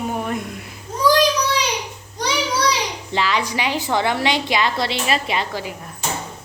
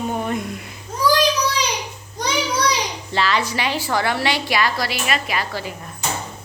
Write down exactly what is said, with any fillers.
लाज नहीं शर्म नहीं, क्या करेगा क्या करेगा।